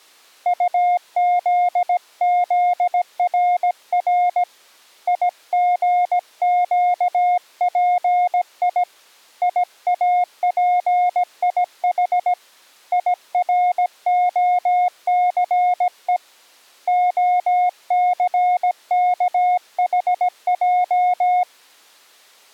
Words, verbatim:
(no speech)